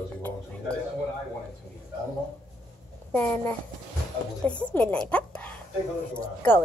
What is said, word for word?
Then this is Midnight Pup. Go.